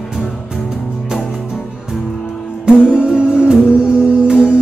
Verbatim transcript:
Ooh.